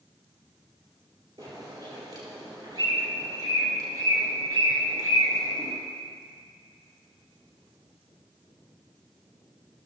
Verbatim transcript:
(no speech)